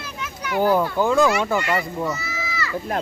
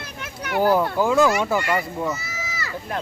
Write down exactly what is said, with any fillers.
ઓ કવડો મોટો કાચબો. કેટલા